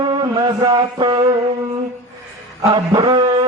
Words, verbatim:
मजा तो अब्रो